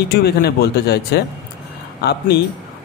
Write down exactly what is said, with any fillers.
YouTube এখানে বলতে চাইছে আপনি